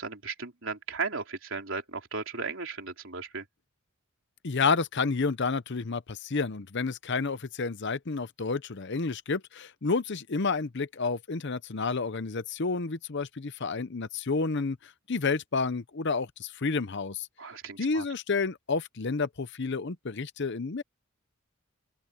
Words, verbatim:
dann in bestimmten Land keine offiziellen Seiten auf Deutsch oder Englisch findet zum Beispiel? Ja, das kann hier und da natürlich mal passieren. Und wenn es keine offiziellen Seiten auf Deutsch oder Englisch gibt, lohnt sich immer ein Blick auf internationale Organisationen wie zum Beispiel die Vereinten Nationen, die Weltbank oder auch das Freedom House. Oh, das klingt smart. Diese stellen oft Länderprofile und Berichte in